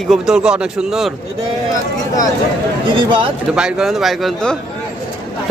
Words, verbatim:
কবুতরটা অনেক সুন্দর। এটা বাইর করেন তো বাইর করেন তো